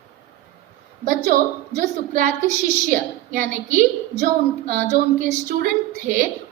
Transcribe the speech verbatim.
बच्चों, जो सुकरात के शिष्य यानी कि जो उन, जो उनके स्टूडेंट थे